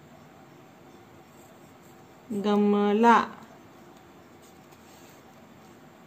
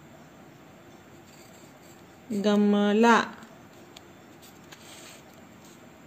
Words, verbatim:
गमला,